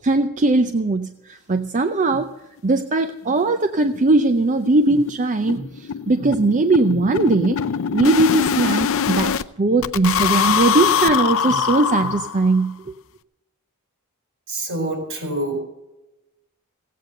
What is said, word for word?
and kills moods. But somehow, despite all the confusion, you know, we've been trying because maybe one day we will snap that both Instagram weddings are also so satisfying. So true.